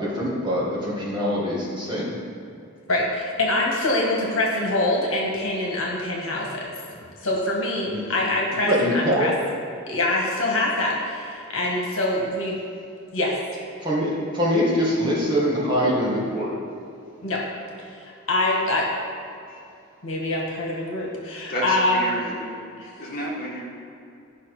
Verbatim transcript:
different, but the functionality is the same. Right. And I'm still able to press and hold and pin and unpin houses. So for me, I, I press right, and unpress. Yeah, I still have that. And so we, yes. For me, for me it's just listen, hide, and record. No. I, I maybe I'm part of a group. That's um, weird. Isn't that weird?